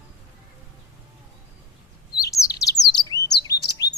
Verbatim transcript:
(no speech)